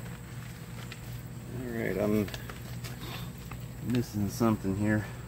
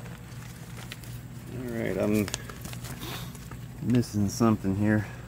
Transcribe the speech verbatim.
Alright, I'm missing something here.